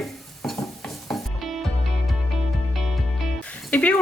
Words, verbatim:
If you